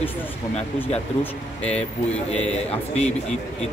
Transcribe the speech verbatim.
στους νοσοκομιακούς γιατρούς ε, που ε, αυτοί οι, οι